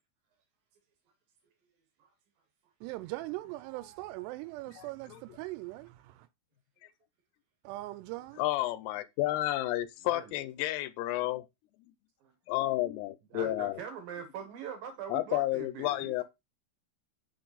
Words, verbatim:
Yeah, but Johnny Newton gonna end up starting, right? He gonna end up starting next to Payne, right? Um, John. Oh my God, it's fucking gay, bro. Oh my God. That, that cameraman fucked me up. I thought we I blocked thought it was blocked. Yeah.